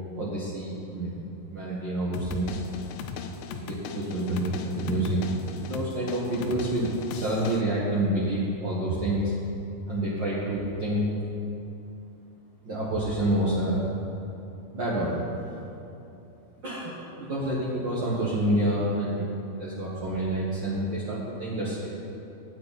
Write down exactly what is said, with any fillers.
Odyssey with humanity and all those things. With, with, with, with using those kind of people will suddenly react and believe all those things, and they try to think the opposition was a bad one. Because I think it was on social media and it has got so many likes, and they start to think that's right.